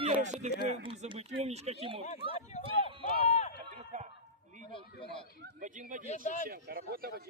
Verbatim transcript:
Первый ДТП был забыть. Умничка, Тимур. Андрюха, линию в один в один, Шевченко. Работа в один.